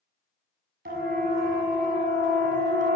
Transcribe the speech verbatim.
(no speech)